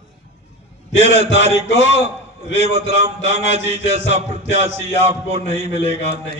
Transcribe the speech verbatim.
तेरह तारीख को रेवत राम डांगा जी जैसा प्रत्याशी आपको नहीं मिलेगा, नहीं।